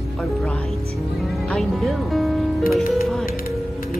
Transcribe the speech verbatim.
or bright, I know my Father